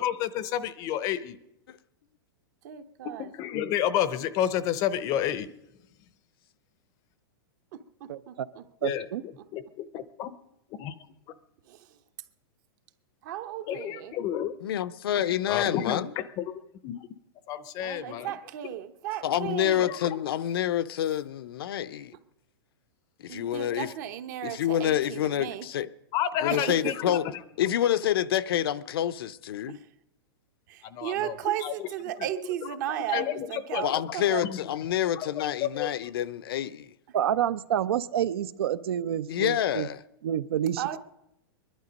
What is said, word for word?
closer to seventy or eighty? Your date of birth, is it closer to seventy or eighty? Yeah. How old are you? Me, I'm thirty-nine, oh, man. That's what I'm saying, oh, man. Exactly, exactly. I'm nearer to I'm nearer to ninety. If you wanna, if, if you wanna, if you wanna say, wanna say the close, if you wanna say the decade I'm closest to. I know, You're I know. closer to the eighties than I am. So but I'm clearer to, I'm nearer to nineteen ninety than eighty. But I don't understand. What's eighties got to do with? Yeah. With, with Alicia?